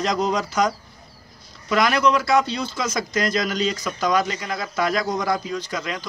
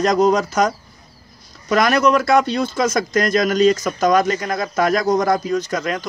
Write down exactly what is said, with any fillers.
ताज़ा गोबर था। पुराने गोबर का आप यूज़ कर सकते हैं जनरली एक सप्ताह बाद, लेकिन अगर ताज़ा गोबर आप यूज़ कर रहे हैं तो